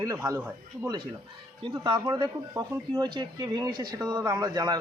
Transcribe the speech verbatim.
হলে ভালো হয় বলেছিলাম। কিন্তু তারপরে দেখুন কখন কী হয়েছে, কে ভেঙেছে সেটা তো দাদা আমরা জানার